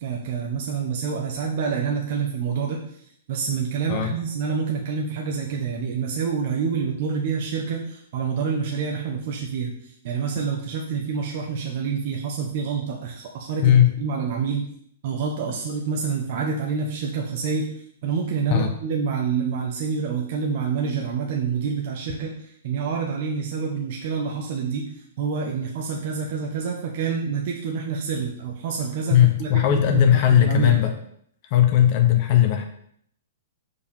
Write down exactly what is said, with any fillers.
ك كمثلًا مساوئ، أنا ساعات باقلق إن أنا أتكلّم في الموضوع ده، بس من كلامك آه. حاسس إن أنا ممكن أتكلّم في حاجة زي كده، يعني المساوئ والعيوب اللي بتمُر بيها الشركة على مدار المشاريع اللي إحنا بنخش فيها، يعني مثلًا لو اكتشفت إن في مشروع إحنا شغالين فيه حصل فيه غلطة أخ أخّرت إمم. التسليم على العميل، أو غلطة أثّرت مثلًا فعادت علينا في الشركة بخساير، فأنا ممكن إن أنا آه. أتكلّم مع ال مع الsenior أو أتكلّم مع الmanager عامةً المدير بتاع الشركة، إني أعرض عليه إن سبب المشكلة اللي حصلت دي هو إن حصل كذا، كذا، كذا، فكان نتيجته إن إحنا خسرنا، أو حصل كذا إمم، فكان نتيجته وحاول إن إحنا تقدّم اتأخّر في حل العمل. كمان بقى، حاول كمان تقدّم حل بحت.